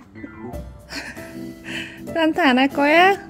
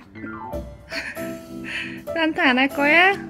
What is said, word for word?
Tanta näköjään.